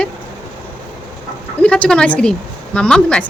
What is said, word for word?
তুমি খাচ্ছ কেন আইসক্রিম? মাম্মা তুমি